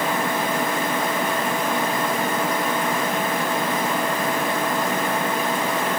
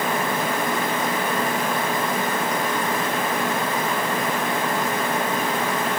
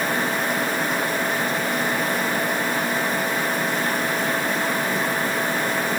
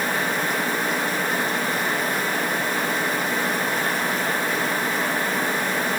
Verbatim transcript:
(no speech)